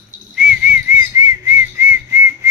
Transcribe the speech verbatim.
(no speech)